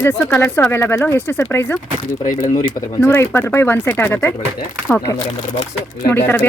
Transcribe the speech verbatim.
Dress colours available. ಎಷ್ಟು sir price? ಇದು price ನೂರ ಇಪ್ಪತ್ತು ರೂಪಾಯಿ, ನೂರ ಇಪ್ಪತ್ತು ರೂಪಾಯಿ ಒಂದು ಸೆಟ್ ಆಗುತ್ತೆ. ಓಕೆ ನೋಡಿ, ಈ ತರ